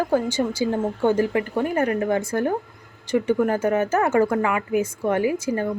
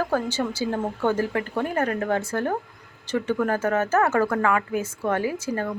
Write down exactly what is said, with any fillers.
కొంచెం చిన్న ముక్క వదిలిపెట్టుకొని ఇలా రెండు వరుసలు చుట్టుకున్న తర్వాత అక్కడ ఒక నాట్ వేసుకోవాలి చిన్నగా